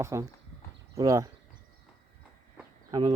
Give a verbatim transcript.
Bakın bura hemen